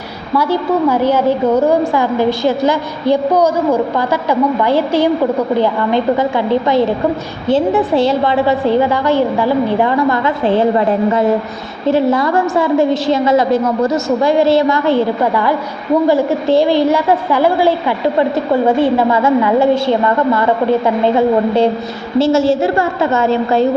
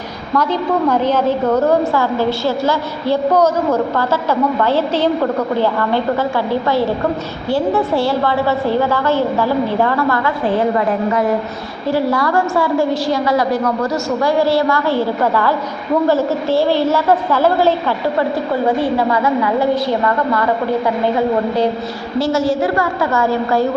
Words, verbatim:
மதிப்பு, மரியாதை, கௌரவம் சார்ந்த விஷயத்தில் எப்போதும் ஒரு பதட்டமும் பயத்தையும் கொடுக்கக்கூடிய அமைப்புகள் கண்டிப்பாக இருக்கும். எந்த செயல்பாடுகள் செய்வதாக இருந்தாலும் நிதானமாக செயல்படுங்கள். இது லாபம் சார்ந்த விஷயங்கள் அப்படிங்கும்போது சுபவிரயமாக இருப்பதால் உங்களுக்கு தேவையில்லாத செலவுகளை கட்டுப்படுத்திக் கொள்வது இந்த மாதம் நல்ல விஷயமாக மாறக்கூடிய தன்மைகள் உண்டு. நீங்கள் எதிர்பார்த்த காரியம் கை